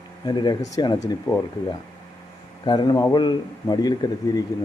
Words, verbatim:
അതിൻ്റെ രഹസ്യമാണ് അച്ഛൻ ഇപ്പോൾ ഓർക്കുക. കാരണം അവൾ മടിയിൽ കിടത്തിയിരിക്കുന്നത്